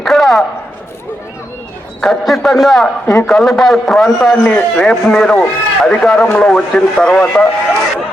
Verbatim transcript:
ఇక్కడ ఖచ్చితంగా ఈ కల్లుబాయి ప్రాంతాన్ని రేపు మీరు అధికారంలో వచ్చిన తర్వాత